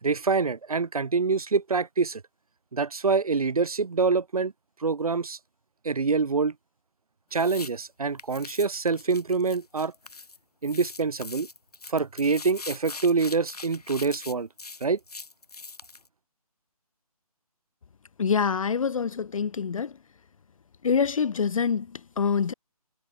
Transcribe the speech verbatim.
refined, and continuously practiced. That's why a leadership development programs a real world challenges and conscious self improvement are indispensable for creating effective leaders in today's world, right? Yeah, I was also thinking that leadership doesn't uh,